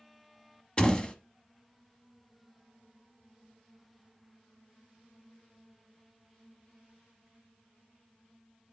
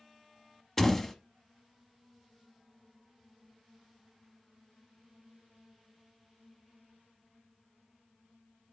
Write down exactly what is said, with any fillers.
(no speech)